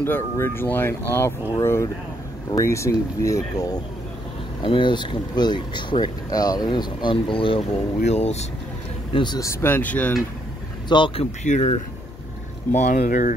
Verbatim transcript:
Honda Ridgeline off-road racing vehicle. I mean, it's completely tricked out. It is unbelievable. Wheels and suspension. It's all computer monitored.